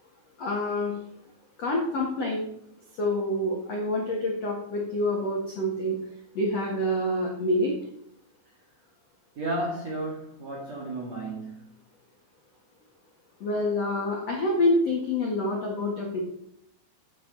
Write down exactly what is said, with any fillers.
Uh, can't complain. So I wanted to talk with you about something. Do you have a minute? Yeah, sure. What's on your mind? Well, uh, I have been thinking a lot about the